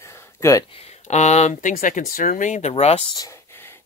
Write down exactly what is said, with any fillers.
Good. Um, things that concern me, the rust